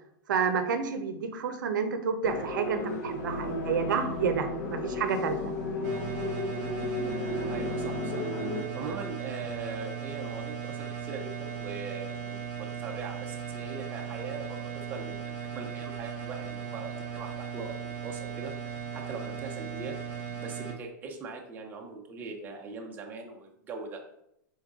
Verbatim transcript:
فما كانش بيديك فرصه ان انت تبدع في حاجه انت بتحبها، هي ده يا ده، مفيش حاجه ثالثه. ايوه صح صح. عموما آه، هي مواضيع الدراسه كتيره جدا ومتفرعه، بس هي كحياه برضه تفضل من اجمل ايام حياه الواحد ان هو يروح تحت وسط كده، حتى لو كان فيها سلبيات بس بتعيش معاك يعني عمر، وتقولي ده ايام زمان والجو ده.